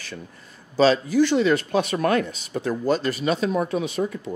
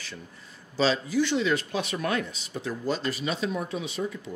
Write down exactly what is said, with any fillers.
But usually there's plus or minus, but there what there's nothing marked on the circuit board.